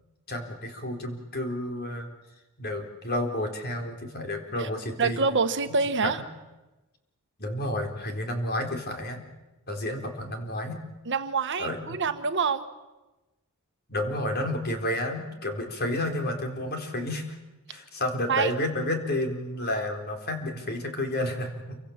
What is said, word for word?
Trong một cái khu chung cư ờ, được Global Town thì phải được Global The City. Global City hả? Và đúng rồi, hình như năm ngoái thì phải á. Và diễn vào khoảng năm ngoái á. Năm ngoái cuối Ở, năm đúng không? đúng rồi, đó là một cái vé kiểu miễn phí thôi nhưng mà tôi mua mất phí. Xong đợt đấy May biết mới biết tin là nó phát miễn phí cho cư dân.